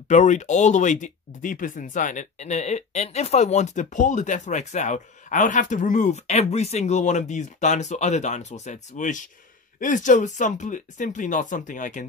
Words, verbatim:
buried all the way de the deepest inside. And, and, and if I wanted to pull the Deathrex out, I would have to remove every single one of these dinosaur other dinosaur sets, which is just simply, simply not something I can